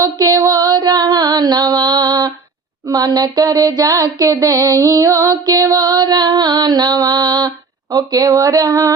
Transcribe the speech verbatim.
केवो रहानवा मन कर जाके देही ओ केवो रहानवा ओ केवो रहा